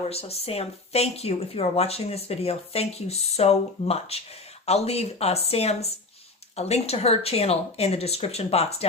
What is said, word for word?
So Sam, thank you. If you are watching this video, thank you so much. I'll leave uh, Sam's a link to her channel in the description box down